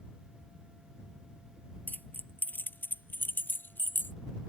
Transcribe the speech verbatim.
(no speech)